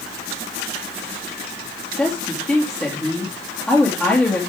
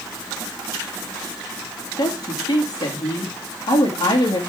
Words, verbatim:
Just to think, said he, I would either have